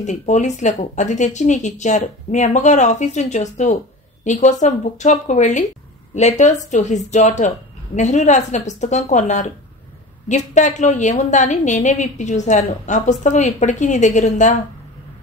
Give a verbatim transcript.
పోలీసులకు. అది తెచ్చి నీకు ఇచ్చారు. మీ అమ్మగారు ఆఫీస్ నుంచి వస్తూ నీకోసం బుక్ షాప్ కు వెళ్లి letters to his daughter Nehru రాసిన పుస్తకం కొన్నారు. గిఫ్ట్ ప్యాక్ లో ఏముందా అని నేనే విప్పి చూశాను. ఆ పుస్తకం ఇప్పటికీ నీ దగ్గరుందా?